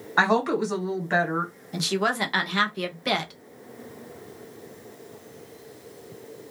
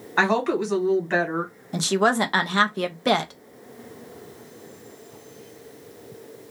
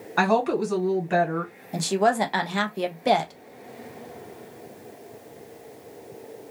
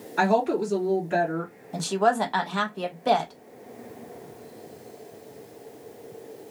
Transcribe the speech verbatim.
I hope it was a little better. And she wasn't unhappy a bit.